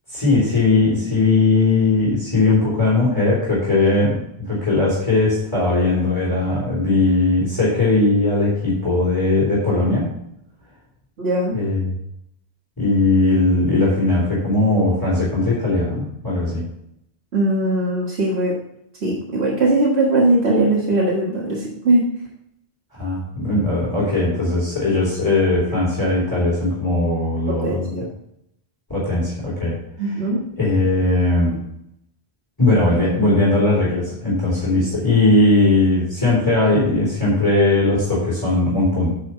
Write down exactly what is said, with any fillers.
Sí, sí vi, sí vi, sí vi un poco de mujer, creo que, creo que las que estaba viendo era, vi, sé que vi al equipo de, de Polonia, eh, y, y la final fue como Francia contra Italia, ¿no? O algo así. Ah, eh, ok, entonces ellos, eh, Francia e Italia son como lo potencia, ok. Eh, bueno, volvi- volviendo a las reglas, entonces listo. Y siempre hay, siempre los toques son un punto.